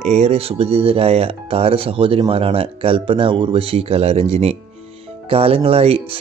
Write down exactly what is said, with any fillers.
ഏറെ സുപരിചിതരായ താരസഹോദരിമാരാണ് കൽപ്പന, ഊർവശി, കലാരഞ്ജിനി. കാലങ്ങളായി